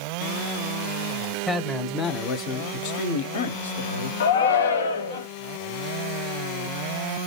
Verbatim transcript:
Cadman's manner was extremely earnest.